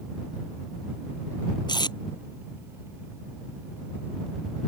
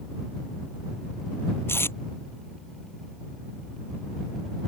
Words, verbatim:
(no speech)